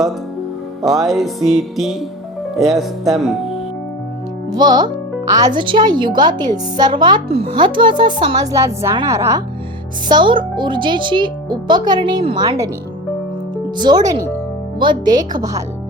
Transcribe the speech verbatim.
आय C T S M व आजच्या युगातील सर्वात महत्त्वाचा समजला जाणारा सौर ऊर्जेची उपकरणे मांडणी, जोडणी व देखभाल